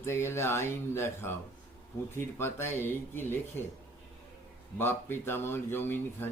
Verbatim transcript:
গেলে আইন দেখাও, পুঁথির পাতায় এই কি লেখে, বাপ পিতামহর জমিন খানি